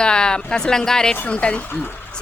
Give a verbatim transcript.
కసలం గారె ఎట్లుంటుంది